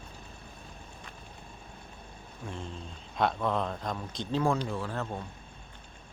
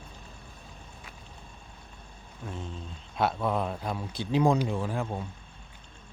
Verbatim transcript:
พระก็ทำกิจนิมนต์อยู่นะครับผม